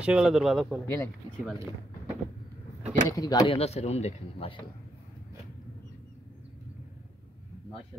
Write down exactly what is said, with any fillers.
पीछे वाला दरवाजा खोलो। ये लगे पीछे वाला, ये देखिए गाड़ी अंदर से रूम देखेंगे माशाल्लाह माशाल्लाह।